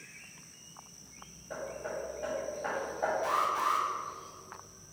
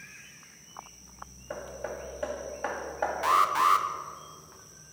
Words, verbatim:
(no speech)